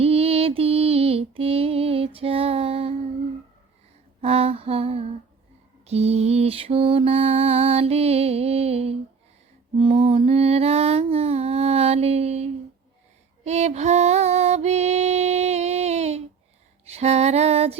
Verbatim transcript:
দিতে চাই। আহা কি শোনালে মন রাঙালে, এভাবে সারা